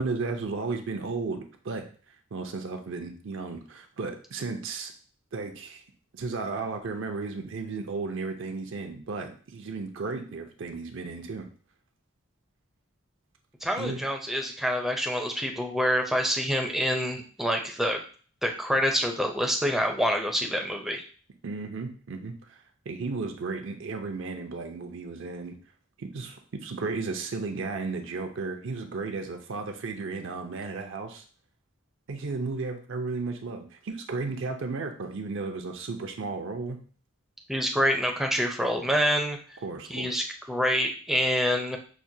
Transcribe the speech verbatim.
His ass has always been old, but well, since I've been young, but since like since I all I can remember, he's he's been old in everything he's in, but he's been great in everything he's been in too. Tyler He, Jones is kind of actually one of those people where if I see him in like the the credits or the listing, I want to go see that movie. hmm hmm He was great in every Man in Black movie he was in. He was he was great as a silly guy in The Joker. He was great as a father figure in uh, Man of the House. Actually, the movie I, I really much loved. He was great in Captain America, even though it was a super small role. He's great in No Country for Old Men. Of course, of course. He's great in